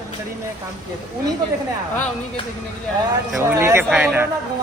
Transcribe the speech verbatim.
कड़ी में काम किए थे, उन्हीं को देखने आया। हाँ, उन्हीं के देखने के लिए आया। उन्हीं के फैन है।